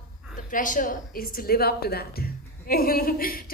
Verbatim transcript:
The pressure is to live up to that. to